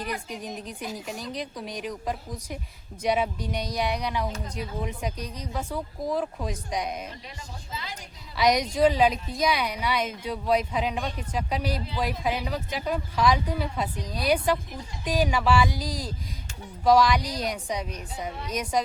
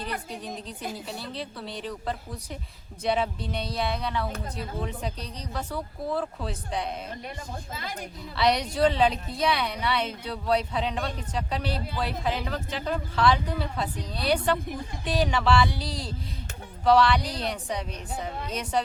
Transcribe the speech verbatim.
इसकी ज़िंदगी से निकलेंगे तो मेरे ऊपर कुछ जरा भी नहीं आएगा, ना वो मुझे बोल सकेगी। बस वो कोर खोजता है। जो लड़कियां हैं ना, जो बॉयफ्रेंडवा के चक्कर में बॉयफ्रेंडवा के चक्कर में फालतू में फंसी हैं, ये सब कुत्ते नबाली बवाली हैं सब, ये सब ये सब